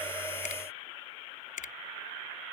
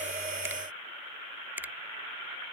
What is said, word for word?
(no speech)